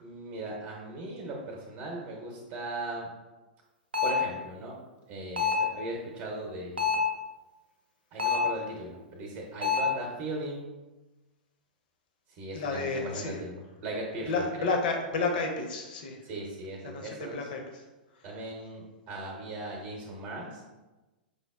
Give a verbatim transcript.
Mira, a mí en lo personal me gusta, por ejemplo, ¿no? Eh, había escuchado de... Ahí no me acuerdo del título, pero dice I got that feeling. Sí, esa La canción se de, parece al sí, título. Like a Black, Feeling, creo. Black, Black Eyed Peas, sí, Sí, sí, la esos, canción de Black esos. Eyed Peas. También había Jason Mraz,